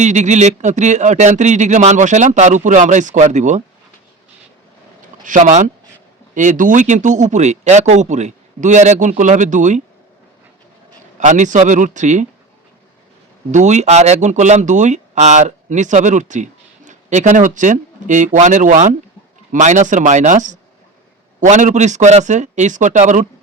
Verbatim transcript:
Degree tan ত্রিশ degree মান বসাইলাম, তার উপরে আমরা স্কয়ার দিব সমান এই দুই কিন্তু উপরে এক ও উপরে দুই আর এক গুণ করলে হবে দুই আর নিচে হবে রুট থ্রি, দুই আর এক গুণ করলাম দুই আর নিচে হবে রুট থ্রি। এখানে হচ্ছে এই ওয়ানের ওয়ান মাইনাসের মাইনাস, ওয়ানের উপরে স্কয়ার আছে, এই স্কয়ারটা আবার রুট